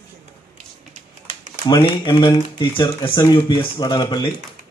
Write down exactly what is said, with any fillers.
Money M N teacher, S M U P S Vadanappally.